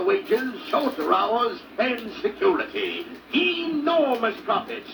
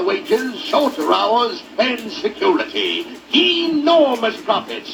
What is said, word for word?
Wages, shorter hours, and security. Enormous profits.